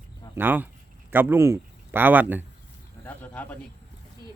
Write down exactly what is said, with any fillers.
เนาะกับลุงปาวัดน่ะระดับสถาปนิก